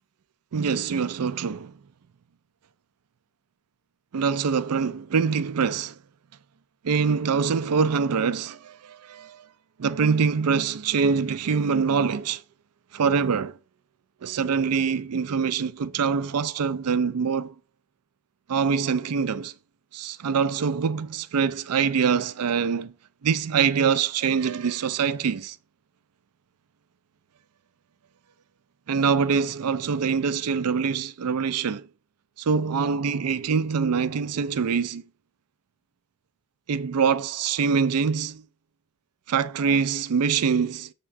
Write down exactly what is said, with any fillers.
Yes, you are so true. And also the print, printing press. In fourteen hundreds, the printing press changed human knowledge forever. Suddenly, information could travel faster than more armies and kingdoms. And also, book spreads ideas, and these ideas changed the societies. And nowadays, also the industrial revolu- revolution. So, on the eighteenth and nineteenth centuries, it brought steam engines, factories, machines,